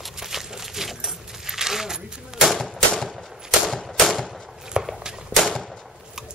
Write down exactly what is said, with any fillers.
Yeah, reach him out.